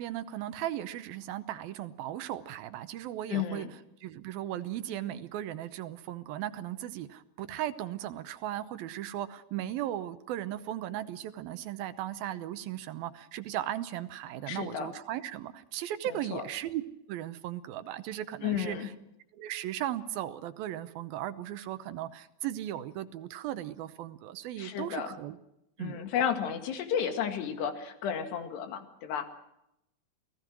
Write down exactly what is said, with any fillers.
边呢，可能他也是只是想打一种保守牌吧。其实我也会嗯。就是比如说我理解每一个人的这种风格，那可能自己不太懂怎么穿，或者是说没有个人的风格，那的确可能现在当下流行什么是比较安全牌的，那我就是的。穿什么。其实这个也没错。是一个人风格吧，就是可能是嗯。时尚走的个人风格，而不是说可能自己有一个独特的一个风格，所以是的，都是可以。嗯。嗯，非常同意。其实这也算是一个个人风格嘛，对吧？